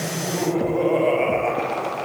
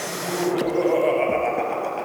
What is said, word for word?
(no speech)